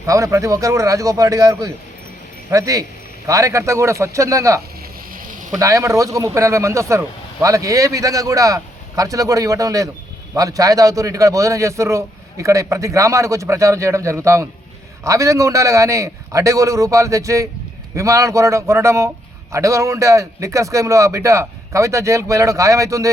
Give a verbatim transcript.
కావున ప్రతి ఒక్కరు కూడా రాజగోపాల్ రెడ్డి గారికి ప్రతి కార్యకర్త కూడా స్వచ్ఛందంగా ఇప్పుడు నాయమడి రోజుకు ముప్పై నలభై మంది వస్తారు, వాళ్ళకి ఏ విధంగా కూడా ఖర్చులకు కూడా ఇవ్వడం లేదు. వాళ్ళు ఛాయ్ తాగుతారు, ఇంటికాడ భోజనం చేస్తుర్రు, ఇక్కడ ప్రతి గ్రామానికి వచ్చి ప్రచారం చేయడం జరుగుతూ ఉంది. ఆ విధంగా ఉండాలి కానీ అడ్డగోలుగు రూపాయలు తెచ్చి విమానాలు కొనడం కొనడము అడ్డగోలు ఉంటే లిక్కర్ స్కీమ్లో ఆ బిడ్డ కవిత జైలుకు వెళ్ళడం ఖాయమవుతుంది.